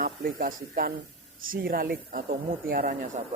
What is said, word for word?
aplikasikan siralik atau mutiaranya sahabat.